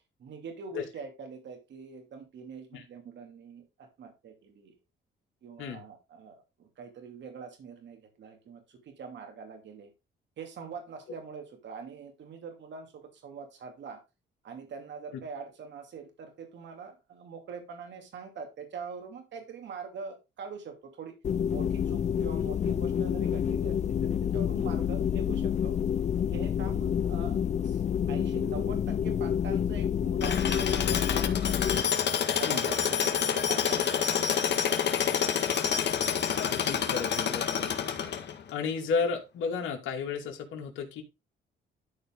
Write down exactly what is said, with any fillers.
Negative गोष्टी जसे ऐकायला येतायत, की एकदम हं, टीनेजमधल्या मुलांनी आत्महत्या केली किंवा हं, अ, काहीतरी वेगळाच निर्णय घेतला किंवा चुकीच्या मार्गाला गेले. हे संवाद हो. नसल्यामुळेच होतं आणि तुम्ही जर मुलांसोबत संवाद साधला आणि त्यांना जर हं, काही अडचण असेल, तर ते तुम्हाला अ, मोकळेपणाने सांगतात. त्याच्यावर मग काहीतरी मार्ग काढू शकतो. थोडी मोठी चूक किंवा मोठी गोष्ट जरी घडलेली असली, तरी त्याच्यावरून मार्ग निघू शकतो. हे काम अ, ऐंशी ते नव्वद टक्के पालकांचं एक मुलांकडे लक्ष देणं हं. आणि त्याला कंट्रोल करणं अगदी खरं बोललात तुम्ही. आणि जर बघा ना, काही वेळेस असं पण होतं, की